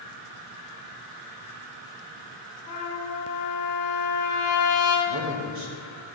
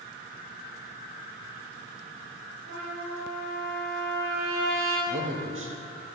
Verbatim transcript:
No me gusta.